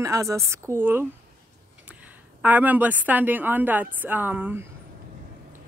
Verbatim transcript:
As a school, I remember standing on that um,